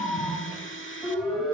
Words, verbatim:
(no speech)